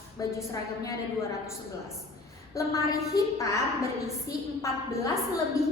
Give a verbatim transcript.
Baju seragamnya ada dua ratus sebelas. Lemari hitam berisi empat belas lebih